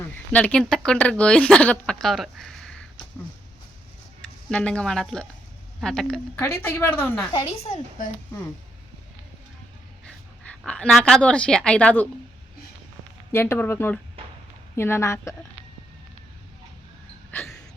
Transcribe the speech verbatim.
ನಡ್ಕಿಂತ ತಕ್ಕೊಂಡ್ರೆ ಗೋವಿಂದ ಆಗೋದು ಪಕ್ಕ ಅವ್ರು ನನ್ನಂಗೆ ಮಾಡತ್ಲು ನಾಟಕ ಕಡಿ ತೆಗಿಬಾರ್ದು ಅವನ್ನ ಕಡಿ ಸ್ವಲ್ಪ ಹ್ಞೂ ನಾಲ್ಕಾದು ವರ್ಷ ಐದಾದು ಎಂಟು ಬರ್ಬೇಕು ನೋಡು ಇನ್ನು ನಾಲ್ಕು